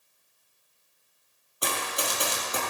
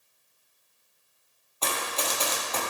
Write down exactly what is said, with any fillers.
(no speech)